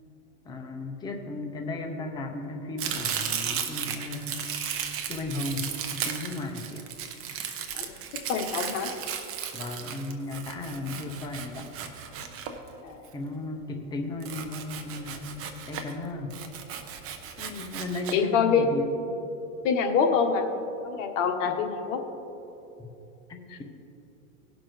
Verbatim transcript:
Ờ, Chiết gần đây em đang làm xem phim của Kim Anh Hùng, phim nước ngoài này chị ạ. Thích coi sáu tháng. Và nhà xã là hay coi này vậy. Em kịch tính thôi, cái cái hơn. Chị coi phim phim Hàn Quốc không ạ? Có nghe toàn là phim Hàn Quốc.